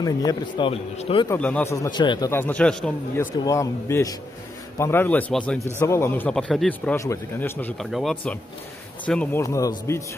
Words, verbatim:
Не представлены. Что это для нас означает? Это означает, что если вам вещь понравилась, вас заинтересовала, нужно подходить, спрашивать и, конечно же, торговаться. Цену можно сбить